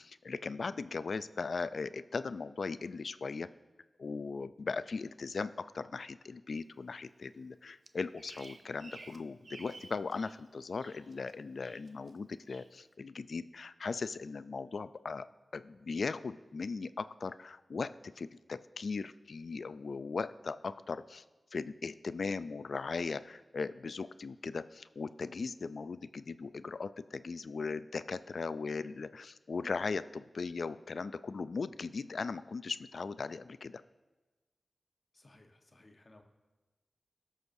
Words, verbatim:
لكن بعد الجواز بقى آآ ابتدى الموضوع يقِل شوية، وبقى في التزام أكتر ناحية البيت وناحية ال الأسرة والكلام ده كله. دلوقتي بقى وأنا في انتظار ال ال المولود ال الجديد، حاسس إن الموضوع بقى بياخد منّي أكتر وقت في التفكير فيه، ووقت أكتر في الاهتمام والرعاية آآ بزوجتي وكده، والتجهيز للمولود الجديد وإجراءات التجهيز والدكاترة وال والرعاية الطبية والكلام ده كله، mood جديد أنا ما كنتش متعوّد عليه قبل كده. صحيح، صحيح. أنا